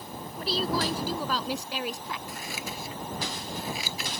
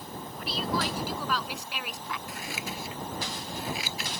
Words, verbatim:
What are you going to do about Miss Berry's pet?